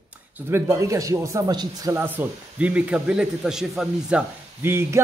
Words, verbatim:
זאת אומרת, ברגע שהיא עושה מה שהיא צריכה לעשות, והיא מקבלת את השפע מזה, והיא גם